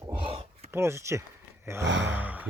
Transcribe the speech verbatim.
오, 부러졌지? 야.